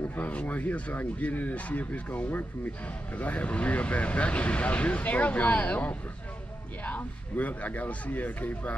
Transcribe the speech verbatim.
Find one here so I can get in and see if it's gonna work for me. Cause I have a real bad back. I really supposed to be on a walker. Yeah. Well, I got a C L K five.